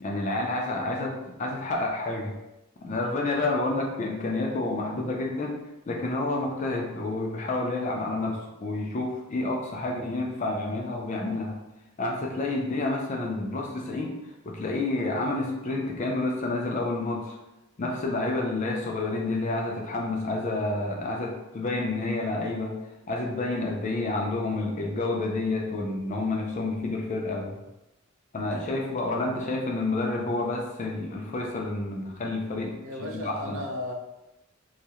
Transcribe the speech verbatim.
يعني العيال عايزة عايزة عايزة تحقق حاجة. يعني ربنا بقى بقول لك إمكانياته محدودة جدا، لكن هو مجتهد وبيحاول يلعب على نفسه ويشوف إيه أقصى حاجة ينفع يعملها وبيعملها. يعني مثلا تلاقي الدقيقة مثلا بلس تسعين وتلاقيه عمل سبرنت كأنه لسه نازل أول ماتش. نفس اللعيبة اللي هي الصغيرين دي اللي هي عايزة تتحمس، عايزة عايزة تبين إن هي لعيبة، عايزة تبين قد إيه عندهم الجودة ديت وإن هم نفسهم يفيدوا الفرقة. انا شايف بقى، ولا انت شايف ان المدرب هو بس الفيصل اللي مخلي الفريق يا شكله باشا احسن؟ انا